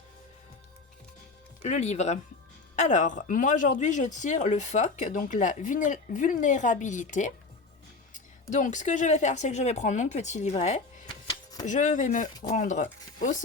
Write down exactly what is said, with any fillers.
Le livre. Alors, moi aujourd'hui je tire le phoque, donc la vulnérabilité. Donc ce que je vais faire, c'est que je vais prendre mon petit livret, je vais me rendre au